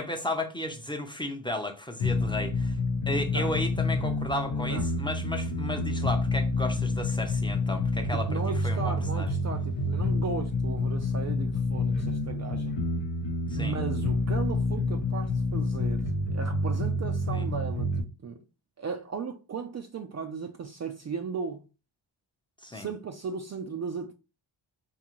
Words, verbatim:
Eu pensava que ias dizer o filho dela, que fazia de rei. Eu aí também concordava com isso, mas, mas, mas diz lá, porque é que gostas da Cersei então? Porque é que ela para ti foi uma personagem? Não é tipo, eu não gosto de ouvir a série de Fónix, esta gaja. Sim. Mas o que ela foi capaz de fazer, a representação Sim. dela, tipo, é, olha quantas temporadas é que a Cersei andou. Sim. Sempre a ser o centro das atenções.